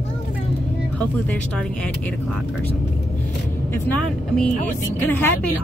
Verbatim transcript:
Hopefully they're starting at eight o'clock or something. If not, I mean, I it's gonna happen